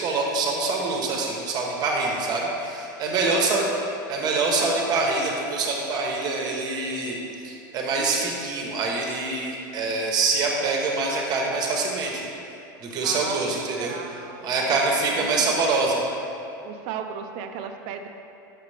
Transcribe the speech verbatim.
coloca só uns saborosos, assim, um sal de parrilha, sabe? É melhor sal, é melhor o sal de parrilha, porque o sal de parrilha ele é mais fininho, aí ele é, se apega mais à carne mais facilmente do que o sal grosso, entendeu? Aí a carne fica mais saborosa. O sal grosso tem aquelas pedras